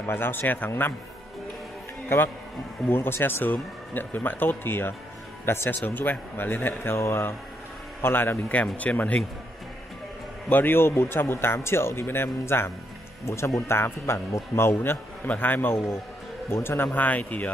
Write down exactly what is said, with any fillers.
Và giao xe tháng năm. Các bác muốn có xe sớm, nhận khuyến mại tốt thì đặt xe sớm giúp em và liên hệ theo hotline đang đính kèm trên màn hình. Brio bốn trăm bốn mươi tám triệu thì bên em giảm bốn trăm bốn mươi tám phiên bản một màu nhá. Phiên bản hai màu bốn trăm năm mươi hai thì